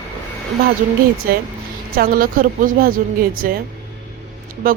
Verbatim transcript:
भाजून घ्यायचं आहे, चांगलं खरपूस भाजून घ्यायचं आहे. बघ